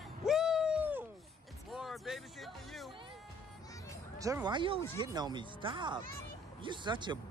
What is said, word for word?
Woo! More babysitting for you. Jeremy, why are you always hitting on me? Stop. You're such a